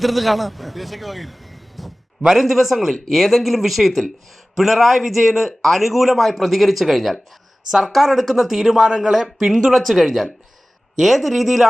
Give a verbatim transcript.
വരും ദിവസങ്ങളിൽ ഏതെങ്കിലും വിഷയത്തിൽ പിണറായി വിജയന് അനുകൂലമായി പ്രതികരിച്ചു കഴിഞ്ഞാൽ, സർക്കാർ എടുക്കുന്ന തീരുമാനങ്ങളെ പിന്തുണച്ചു കഴിഞ്ഞാൽ ഏത് രീതിയിലാണ്